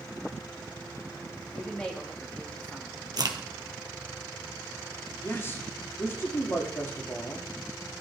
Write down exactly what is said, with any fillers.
Maybe Mabel will refuse to sign. Yes, wish to be like best of all.